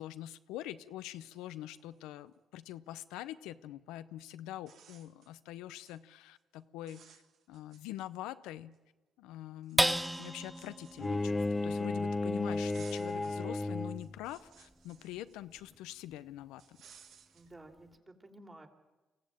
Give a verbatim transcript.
Сложно спорить, очень сложно что-то противопоставить этому, поэтому всегда у у остаешься такой, а, виноватой, ам, и вообще отвратительные чувства. То есть вроде бы ты понимаешь, что человек взрослый, но не прав, но при этом чувствуешь себя виноватым. Да, я тебя понимаю.